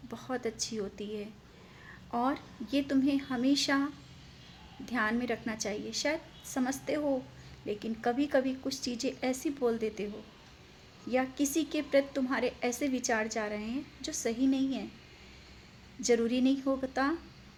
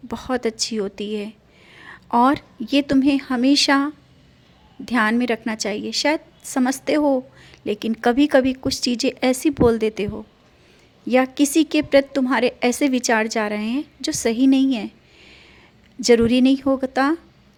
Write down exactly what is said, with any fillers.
बहुत अच्छी होती है और ये तुम्हें हमेशा ध्यान में रखना चाहिए। शायद समझते हो, लेकिन कभी कभी कुछ चीज़ें ऐसी बोल देते हो या किसी के प्रति तुम्हारे ऐसे विचार जा रहे हैं जो सही नहीं है। ज़रूरी नहीं होता